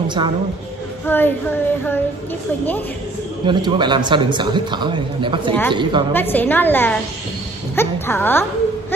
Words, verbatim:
Không sao đúng không? Hơi hơi hơi biết hơi nhát. Nhưng nói chung các bạn làm sao đừng sợ hít thở này để bác sĩ dạ. chỉ con. Bác sĩ nói là hít thở